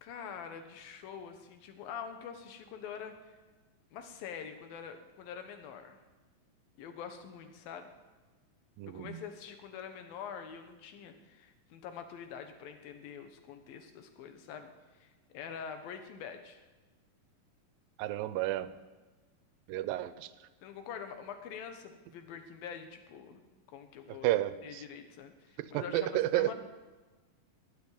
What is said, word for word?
Cara, de show, assim, tipo, ah, um que eu assisti quando eu era, uma série, quando eu era, quando eu era menor, e eu gosto muito, sabe? Eu comecei a Uhum. assistir quando eu era menor e eu não tinha tanta maturidade pra entender os contextos das coisas, sabe? Era Breaking Bad. Caramba, é. Você não, Verdade. você não concorda? Uma, uma criança ver Breaking Bad, tipo, como que eu vou É. entender direito, sabe? Mas eu achava super, ma-